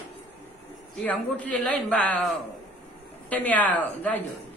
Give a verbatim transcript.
એ અંગૂઠી લઈને બા તમે આ જાજો